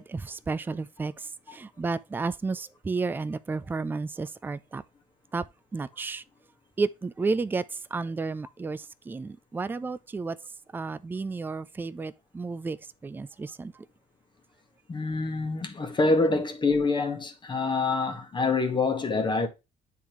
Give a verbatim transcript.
of special effects, but the atmosphere and the performances are top top notch. It really gets under m- your skin. What about you? What's uh, been your favorite movie experience recently? Mm, a favorite experience. Uh, I rewatched Arrive.